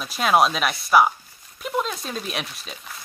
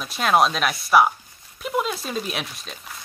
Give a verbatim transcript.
the channel and then I stopped. People didn't seem to be interested.